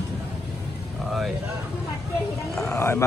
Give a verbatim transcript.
Rồi. Rồi